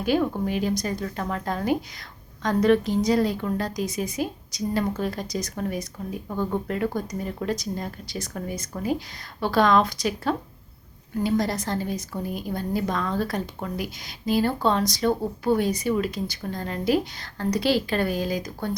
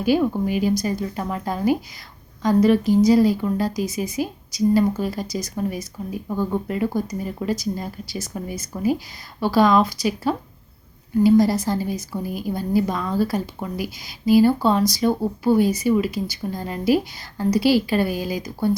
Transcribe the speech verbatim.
అలాగే ఒక మీడియం సైజులో టమాటాలని అందులో గింజలు లేకుండా తీసేసి చిన్న ముక్కలు కట్ చేసుకొని వేసుకోండి. ఒక గుప్పెడు కొత్తిమీర కూడా చిన్నగా కట్ చేసుకొని వేసుకొని ఒక హాఫ్ చెక్క నిమ్మరసాన్ని వేసుకొని ఇవన్నీ బాగా కలుపుకోండి. నేను కార్న్స్లో ఉప్పు వేసి ఉడికించుకున్నానండి, అందుకే ఇక్కడ వేయలేదు. కొంచెం